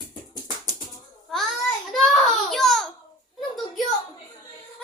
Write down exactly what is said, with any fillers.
Hoy! Ano? Dugyo! Anong dugyo?